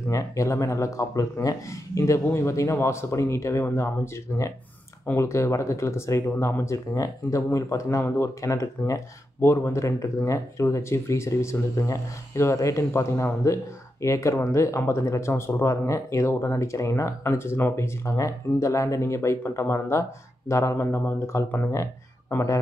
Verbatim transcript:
எல்லாமே நல்ல காப்பில் இருக்குங்க. இந்த பூமி பார்த்திங்கன்னா வாஸ்துப்படி நீட்டாகவே வந்து அமைஞ்சிருக்குங்க. உங்களுக்கு வடக்கு கிழக்கு சைடில் வந்து அமைஞ்சிருக்குங்க. இந்த பூமியில் பார்த்திங்கன்னா வந்து ஒரு கிணறு இருக்குதுங்க. போர் வந்து ரெண்டு இருக்குதுங்க. இருபது ஹெச்பி ஃப்ரீ சர்வீஸ் வந்துருக்குங்க. இதோட ரேட்டுன்னு பார்த்திங்கன்னா வந்து ஏக்கர் வந்து ஐம்பத்தஞ்சு லட்சம் சொல்கிறாருங்க. ஏதோ உடனடிக்கிறீங்கன்னா அனுப்பிச்சு நம்ம பேசிக்கலாங்க. இந்த லேண்டை நீங்கள் பை பண்ணுற மாதிரி இருந்தால் தாராளமாக நம்ம வந்து கால் பண்ணுங்கள். நம்ம